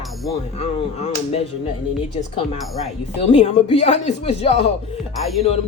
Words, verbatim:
I want. I don't, I don't measure nothing and it just come out right. You feel me? I'm gonna be honest with y'all. I, you know what I'm